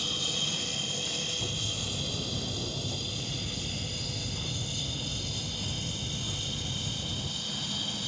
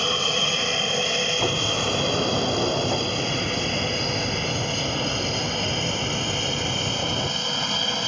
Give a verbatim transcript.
(no speech)